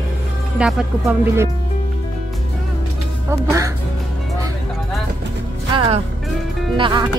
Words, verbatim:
Dapat ko pambili. Oba. Oo. Naaki.